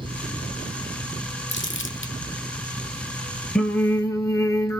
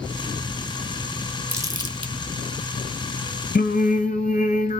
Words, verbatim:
Mm-hmm.